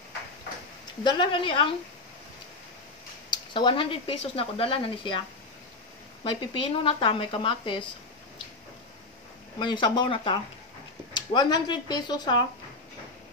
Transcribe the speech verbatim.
Dala na ni ang sa one hundred pesos na ko, dala na ni siya. May pipino na ta, may kamatis. May sabaw na ta. one hundred pesos ha.